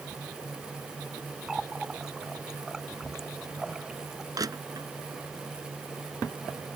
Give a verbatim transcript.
(no speech)